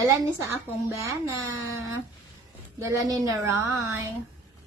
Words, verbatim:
Dala ni sa akong bana. Dala ni Naray.